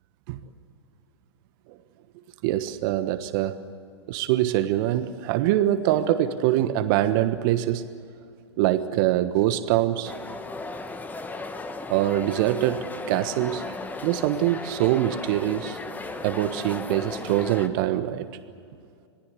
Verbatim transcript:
Yes, uh, that's uh, truly said, you know. And have you ever thought of exploring abandoned places like uh, ghost towns or deserted castles? There's something so mysterious about seeing places frozen in time, right?